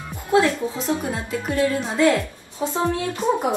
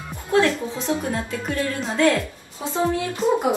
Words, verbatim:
ここでこう細くなってくれるので細見え効果が